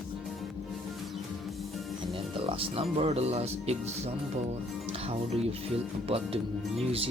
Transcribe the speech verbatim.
And then the last number, the last example, how do you feel about the music